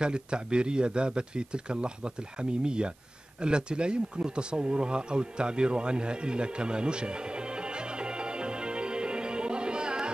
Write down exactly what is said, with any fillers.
التعبيرية ذابت في تلك اللحظة الحميمية التي لا يمكن تصورها أو التعبير عنها إلا كما نشاهد.